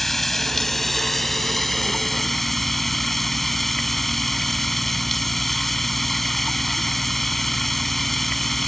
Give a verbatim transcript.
(no speech)